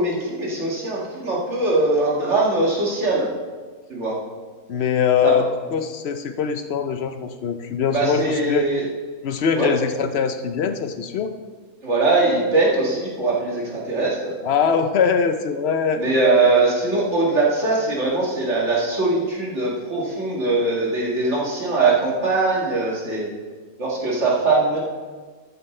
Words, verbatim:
équipe, mais c'est aussi un film un peu euh, un drame social, tu vois. Mais euh, c'est c'est quoi l'histoire déjà? Je m'en souviens plus bien. Bah, moi, je me souviens, je me souviens qu'il y a les extraterrestres qui viennent, ça c'est sûr. Voilà, et ils pètent aussi pour appeler les extraterrestres. Ah ouais, c'est vrai. Mais euh, sinon, au-delà de ça, c'est vraiment c'est la, la solitude profonde des, des anciens à la campagne. C'est lorsque sa femme